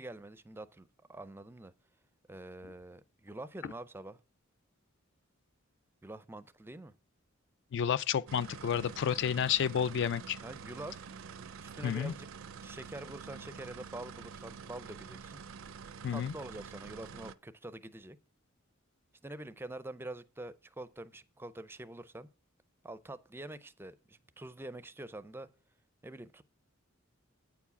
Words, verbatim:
gelmedi. Şimdi hatır anladım da. Ee, yulaf yedim abi sabah. Yulaf mantıklı değil mi? Yulaf çok mantıklı bu arada. Protein her şey bol bir yemek. Ha, yulaf. Üstüne birazcık şeker bulursan şeker ya da bal bulursan bal dökeceksin. Tatlı olacak sana. Yulafın o kötü tadı gidecek. İşte ne bileyim kenardan birazcık da çikolata, çikolata bir şey bulursan al tatlı yemek işte. Tuzlu yemek istiyorsan da ne bileyim